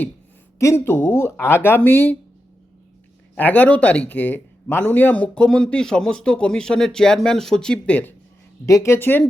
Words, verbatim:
কিন্তু আগামী এগারো তারিখে মাননীয় মুখ্যমন্ত্রী সমস্ত কমিশনের চেয়ারম্যান সচিবদের ডেকেছেন